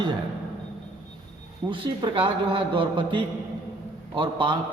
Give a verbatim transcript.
है। उसी प्रकार जो है द्रौपदी और पांच